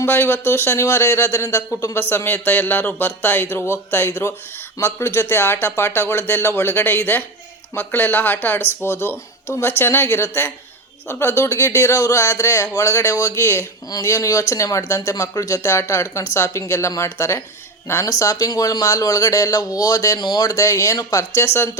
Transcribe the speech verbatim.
ತುಂಬ ಇವತ್ತು ಶನಿವಾರ ಇರೋದ್ರಿಂದ ಕುಟುಂಬ ಸಮೇತ ಎಲ್ಲರೂ ಬರ್ತಾ ಇದ್ರು ಹೋಗ್ತಾ ಇದ್ರು. ಮಕ್ಕಳ ಜೊತೆ ಆಟ ಪಾಠಗಳದ್ದೆಲ್ಲ ಒಳಗಡೆ ಇದೆ, ಮಕ್ಕಳೆಲ್ಲ ಆಟ ಆಡಿಸ್ಬೋದು, ತುಂಬ ಚೆನ್ನಾಗಿರುತ್ತೆ. ಸ್ವಲ್ಪ ದುಡ್ಡು ಗಿಡ್ಡಿರೋರು ಆದರೆ ಒಳಗಡೆ ಹೋಗಿ ಏನು ಯೋಚನೆ ಮಾಡ್ದಂತೆ ಮಕ್ಕಳ ಜೊತೆ ಆಟ ಆಡ್ಕೊಂಡು ಶಾಪಿಂಗ್ ಎಲ್ಲ ಮಾಡ್ತಾರೆ. ನಾನು ಶಾಪಿಂಗ್ ಒಳ ಮಾಲ್ ಒಳಗಡೆ ಎಲ್ಲ ಹೋದೆ, ನೋಡಿದೆ, ಏನು ಪರ್ಚೇಸ್ ಅಂತೂ